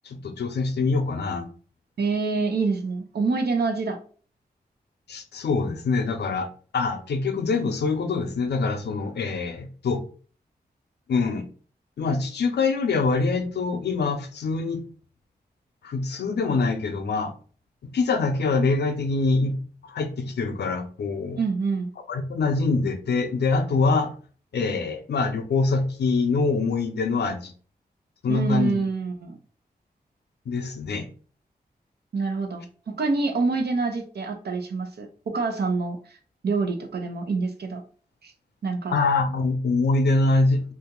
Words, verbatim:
ちょっと挑戦してみようかな。ええ、いいですね。思い出の味だ。そうですね。だから、あ、結局全部そういうことですね。だからその、えーっと、うん。まあ、地中海料理は割合と今普通に、普通でもないけど、まあ、ピザだけは例外的に入ってきてるから、こうんう、うん。割と馴染んでて、で、あとは、えーまあ、旅行先の思い出の味。そうんな感じーん。ですね。なるほど。他に思い出の味ってあったりします？お母さんの料理とかでもいいんですけど。なんか、ああ、思い出の味。